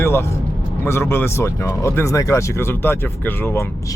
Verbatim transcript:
Ми зробили сотню. Один з найкращих результатів, кажу вам.